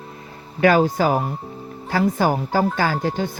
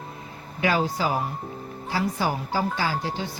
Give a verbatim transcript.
เราสองทั้งสองต้องการจะทดสอบ